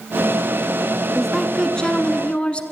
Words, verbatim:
Is that good, gentlemen of yours?